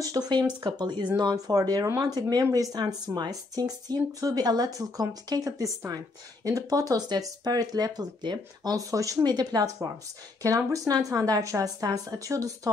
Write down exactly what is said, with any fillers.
The famous couple is known for their romantic memories and smiles. Things seem to be a little complicated this time. In the photos that spread rapidly on social media platforms, Kenan Bürsin and Hande Erçel stands attributes